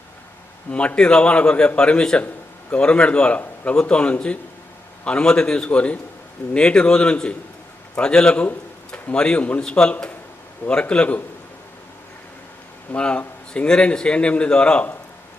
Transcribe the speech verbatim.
మట్టి రవాణా కొరకే పర్మిషన్ గవర్నమెంట్ ద్వారా ప్రభుత్వం నుంచి అనుమతి తీసుకొని నేటి రోజు నుంచి ప్రజలకు మరియు మున్సిపల్ వర్కులకు మన సింగరేణి సిఎండి ద్వారా